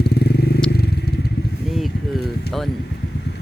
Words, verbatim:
นี่คือต้น